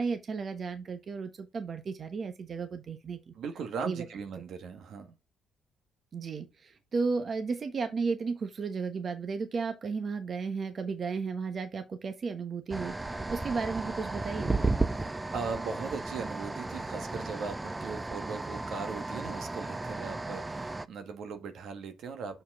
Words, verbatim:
ही अच्छा लगा जान करके और उत्सुकता बढ़ती जा रही है ऐसी जगह को देखने की, बिल्कुल, राम सही जी के भी बताऊँ तो। मंदिर हैं। हाँ। जी। तो अ, जैसे कि आपने ये इतनी खूबसूरत जगह की बात बताई, तो क्या आप कहीं वहाँ गए हैं, कभी गए हैं, वहाँ जाके आपको कैसी अनुभूति हुई? उसके बारे में भी कुछ बताइए ना। अ, बहुत अच्छी अनुभूति थी, ख़ासकर जब आप जो फ़ोर बाय फ़ोर कार होती है ना, उसको लेकर आप मतलब वो लोग बिठा लेते हैं और आप